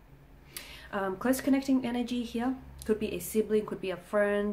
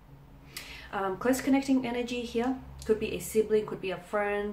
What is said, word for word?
Um, close connecting energy here could be a sibling, could be a friend,